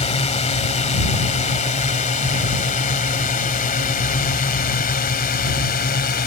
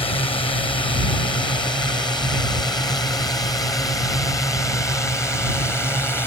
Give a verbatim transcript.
(no speech)